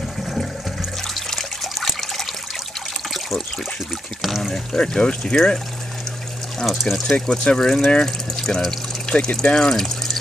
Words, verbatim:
Float switch should be kicking on there. There it goes. Do you hear it? Now it's going to take whatever in there. It's going to take it down and